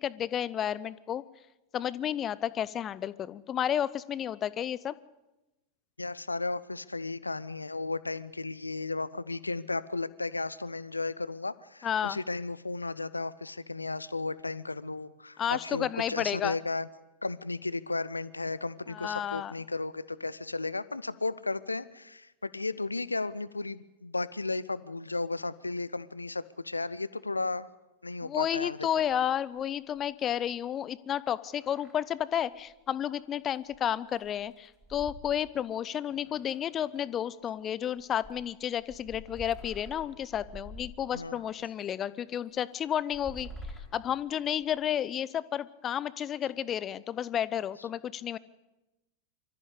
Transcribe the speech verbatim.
कर देगा एनवायरनमेंट को। समझ में ही नहीं आता कैसे हैंडल करूं। तुम्हारे ऑफिस में नहीं होता क्या ये सब? यार सारे ऑफिस का यही कहानी है, ओवर टाइम के लिए जब आपका वीकेंड पे आपको लगता है कि आज तो मैं एंजॉय करूंगा, उसी हाँ। टाइम वो फोन आ जाता है ऑफिस से कि नहीं आज तो ओवर टाइम कर दो। आज आज तो क्योंकि करना ही कुछ ऐसा पड़ेगा। रहेगा, कंपनी की रिक्वायरमेंट है, कंपनी को सपोर्ट हाँ। नहीं करोगे तो कैसे चलेगा। अपन सपोर्ट करते हैं, बट ये थोड़ी है कि आप अपनी पूरी बाकी लाइफ आप भूल जाओ, बस आपके लिए कंपनी सब कुछ है। यार ये तो थोड़ा नहीं हो पाता वही तो हैंडल। यार, वही तो मैं कह रही हूँ, इतना टॉक्सिक। और ऊपर से पता है, हम लोग इतने टाइम से काम कर रहे हैं, तो कोई प्रमोशन उन्हीं को देंगे जो अपने दोस्त होंगे, जो साथ में नीचे जाके सिगरेट वगैरह पी रहे हैं ना, उनके साथ में उन्हीं को बस हाँ। प्रमोशन मिलेगा, क्योंकि उनसे अच्छी बॉन्डिंग हो गई। अब हम जो नहीं कर रहे ये सब, पर काम अच्छे से करके दे रहे हैं, तो बस बैठे रहो, तुम्हें कुछ नहीं।